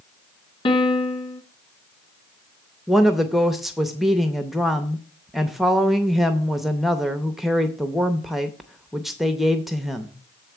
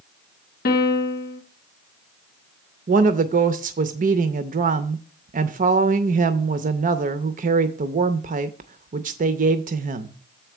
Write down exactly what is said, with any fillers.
One of the ghosts was beating a drum, and following him was another who carried the worm pipe which they gave to him.